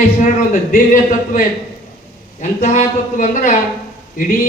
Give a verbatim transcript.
ದಿವ್ಯ ತತ್ವ ಎಂತಹ ತತ್ವ ಅಂದ್ರ ಇಡೀ